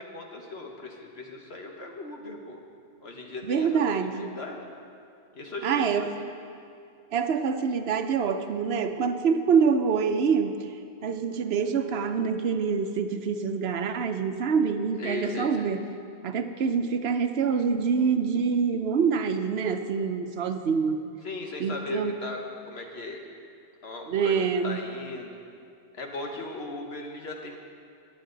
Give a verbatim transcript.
Conta, se eu preciso, preciso sair, eu pego o Uber, pô. Hoje em dia tem verdade. Isso ah, é. Essa facilidade é ótimo, né? Quando, sempre quando eu vou aí, a gente deixa o carro naqueles edifícios garagem, sabe? E pega sim, só o Uber. Até porque a gente fica receoso de, de andar aí, né? Assim, sozinho. Sim, sem então, saber o que tá, como é que é. Ó, é. Tá indo. É bom que o Uber ele já tem